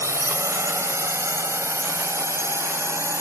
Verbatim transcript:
(no speech)